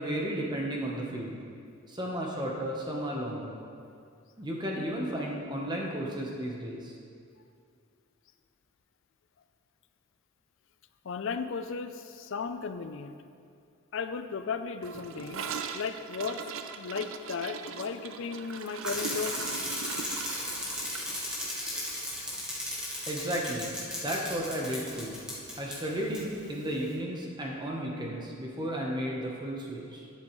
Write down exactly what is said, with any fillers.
vary depending on the field. Some are shorter, some are longer. You can even find online courses these days. Online courses sound convenient. I will probably do something like what like that while keeping my current job. Exactly, that's what I did too. I studied in the evenings and on weekends before I made the full switch.